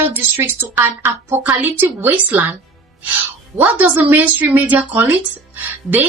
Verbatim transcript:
districts to an apocalyptic wasteland. What does the mainstream media call it? They